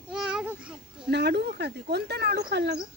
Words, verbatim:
नाडू खाते. कोणता नाडू खाल्ला ग?